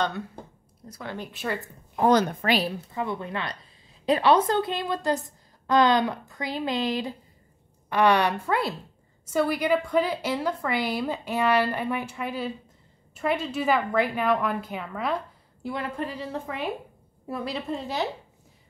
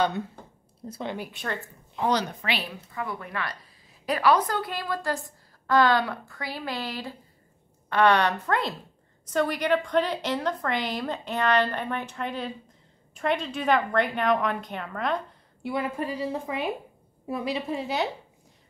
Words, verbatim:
Um, I just want to make sure it's all in the frame. Probably not. It also came with this um, pre-made um, frame. So we get to put it in the frame, and I might try to try to do that right now on camera. You want to put it in the frame? You want me to put it in?